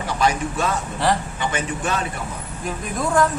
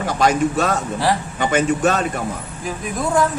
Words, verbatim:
Ngapain juga? Hah? Ngapain juga di kamar? Tidur-tiduran.